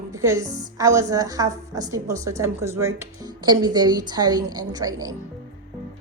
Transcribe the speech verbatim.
because I was uh, half asleep most of the time because work can be very tiring and draining.